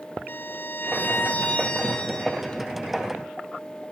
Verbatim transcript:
(no speech)